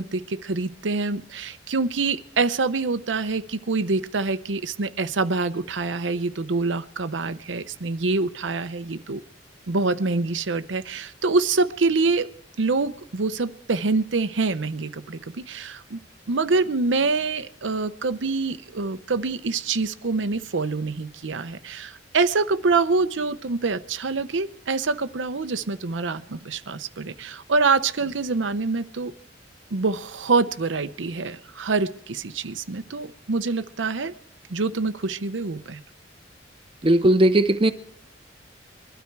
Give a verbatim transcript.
देख के खरीदते हैं क्योंकि ऐसा भी होता है कि कोई देखता है कि इसने ऐसा बैग उठाया है, ये तो दो लाख का बैग है, इसने ये उठाया है, ये तो बहुत महंगी शर्ट है। तो उस सब के लिए लोग वो सब पहनते हैं महंगे कपड़े कभी। मगर मैं आ, कभी आ, कभी इस चीज़ को मैंने फॉलो नहीं किया है। ऐसा कपड़ा हो जो तुम पे अच्छा लगे, ऐसा कपड़ा हो जिसमें तुम्हारा आत्मविश्वास बढ़े। और आजकल के ज़माने में तो बहुत वैरायटी है हर किसी चीज़ में, तो मुझे लगता है जो तुम्हें खुशी दे वो पहनो। बिल्कुल, देखिए कितनी